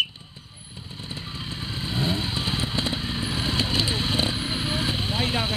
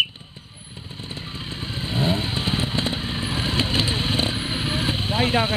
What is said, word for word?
ライダーが